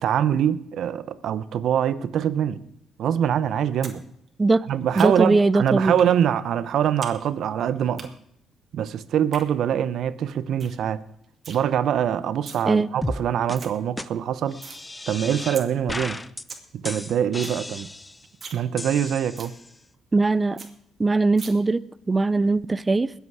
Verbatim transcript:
تعاملي آه، او طباعي بتتاخد مني غصب عني، انا عايش جنبه. ده انا ده بحاول طبيعي، أم... ده انا بحاول طبيعي. امنع انا بحاول امنع على قدر على قد ما اقدر، بس ستيل برضو بلاقي ان هي بتفلت مني ساعات، وبرجع بقى ابص على آه، الموقف اللي انا عملته او الموقف اللي حصل. طب ما ايه الفرق ما بيني وما بينك؟ انت متضايق ليه بقى؟ طب ما انت زيه زيك اهو. معنى معنى ان انت مدرك، ومعنى ان انت خايف،